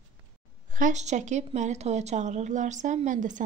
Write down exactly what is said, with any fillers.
Xəş çəkib məni toya çağırırlarsa, mən də